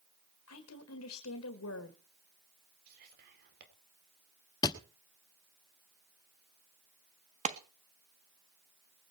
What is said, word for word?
I don't understand a word.